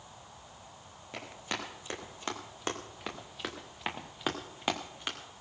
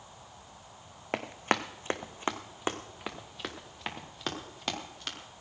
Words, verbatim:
(no speech)